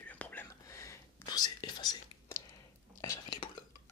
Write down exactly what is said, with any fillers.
Il y a eu un problème. Tout s'est effacé. Elle avait les boules.